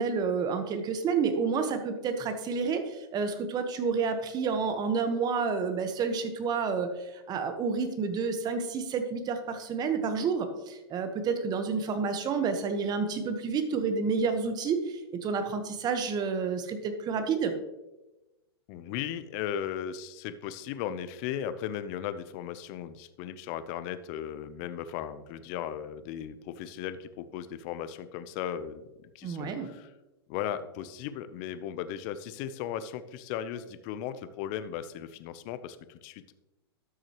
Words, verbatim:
Heu, en quelques semaines, mais au moins ça peut peut-être accélérer, heu, ce que toi tu aurais appris en en un mois, heu, bah, seule chez toi, heu, à au rythme de cinq-six-sept-huit heures par semaine par jour. Heu, peut-être que dans une formation, bah, ça irait un petit peu plus vite, tu aurais des meilleurs outils et ton apprentissage, heu, serait peut-être plus rapide? Oui, heu, c'est possible en effet. Après même, il y en a des formations disponibles sur internet, heu, même enfin, je veux dire, heu, des professionnels qui proposent des formations comme ça, heu, qui sont Ouais. voilà, possibles. Mais bon, bah, déjà, si c'est une formation plus sérieuse, diplômante, le problème, bah, c'est le financement parce que tout de suite